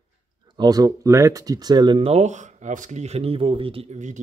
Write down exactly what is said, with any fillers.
Also lädt die Zellen nach, aufs gleiche Niveau wie die, wie die